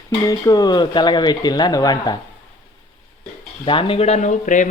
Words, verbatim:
నీకు తలగా పెట్టిల్లా నువ్వు వంట, దాన్ని కూడా నువ్వు ప్రేమ